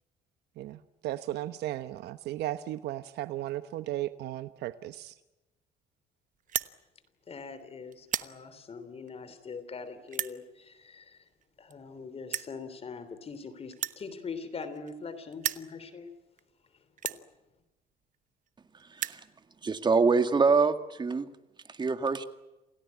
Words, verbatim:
You know, that's what I'm standing on. So you guys be blessed. Have a wonderful day on purpose. That is awesome. You know, I still got to give um, your sunshine for Teaching Priest. Teaching Priest, you got any reflections on her share? Just always love to hear her